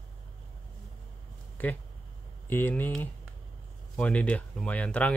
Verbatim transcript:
Oke, ini oh ini dia lumayan terang